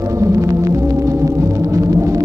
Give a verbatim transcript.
(no speech)